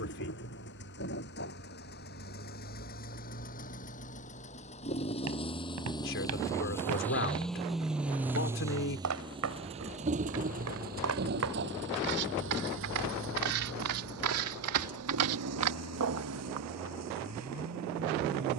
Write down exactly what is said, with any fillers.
feet. Sure that the earth was round. Botany.